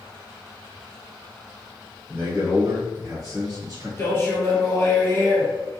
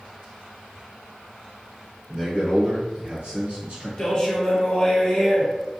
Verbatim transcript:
And they get older, they have sense and strength. Don't you remember why you're here?